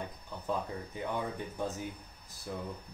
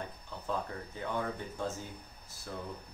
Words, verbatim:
on Fokker. They are a bit buzzy, so